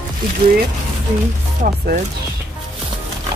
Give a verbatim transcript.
the grapes, the sausage.